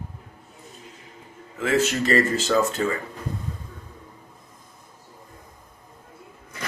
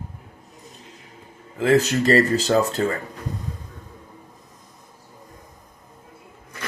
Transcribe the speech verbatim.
At least you gave yourself to it.